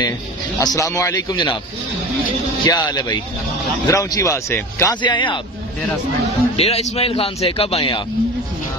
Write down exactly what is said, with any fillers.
अस्सलाम वालेकुम जनाब, क्या हाल है भाई? जरा ऊंची आवाज से। कहाँ से आए हैं आप? डेरा इस्माइल खान से। कब आए आप?